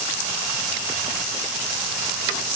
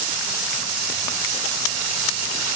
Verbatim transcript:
(no speech)